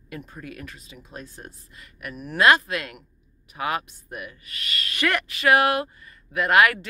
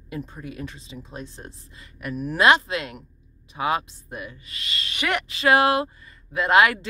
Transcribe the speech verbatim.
in pretty interesting places. And nothing tops the shit show that I did